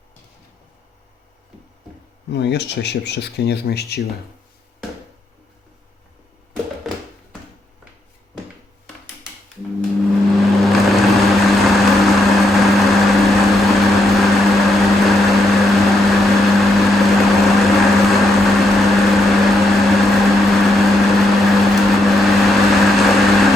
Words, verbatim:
No jeszcze się wszystkie nie zmieściły.